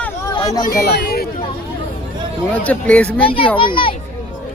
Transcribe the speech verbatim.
Final খেলা মনে হচ্ছে প্লেসমেন্টই হবে।